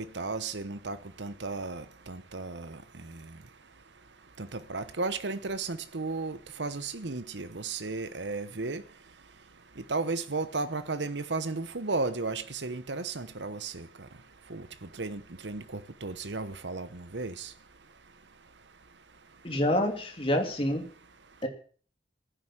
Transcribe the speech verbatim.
e tal, você não tá com tanta tanta é, tanta prática. Eu acho que era interessante tu, tu fazer o seguinte, você é, ver e talvez voltar pra academia fazendo um full body. Eu acho que seria interessante pra você, cara. Full, tipo, treino, treino de corpo todo. Você já ouviu falar alguma vez? Já, já sim.